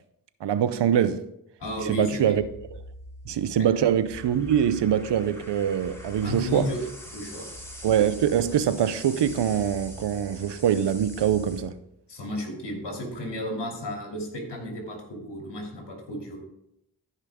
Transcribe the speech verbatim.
à la boxe anglaise. Il Ah s'est oui, battu avec, c'est il s'est il s'est battu avec Fury et il s'est battu avec, euh, avec Joshua. Mayweather, Joshua. Ouais, est-ce que, est-ce que ça t'a choqué quand, quand Joshua il l'a mis K O comme ça? Ça m'a choqué parce que premièrement, ça, le spectacle n'était pas trop court, le match n'a pas trop duré.